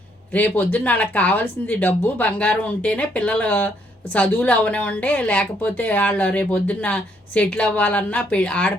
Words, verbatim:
రేపొద్దున వాళ్ళకి కావాల్సింది డబ్బు బంగారం ఉంటేనే పిల్లలు చదువులు అవనివ్వండి, లేకపోతే వాళ్ళు రేపొద్దున్న సెటిల్ అవ్వాలన్నా పె ఆడ